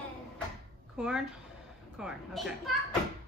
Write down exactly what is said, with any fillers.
Corn? Corn, okay.